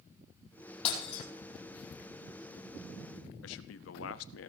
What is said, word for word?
I should be the last man